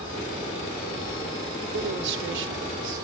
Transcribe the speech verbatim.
illustrations